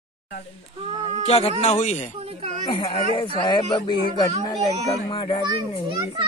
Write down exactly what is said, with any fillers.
क्या घटना हुई है? अरे साहेब, अभी घटना लड़का मारा भी नहीं।